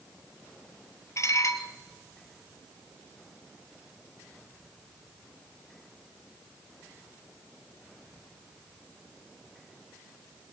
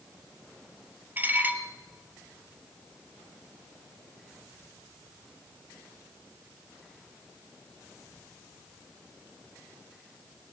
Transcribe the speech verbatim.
(no speech)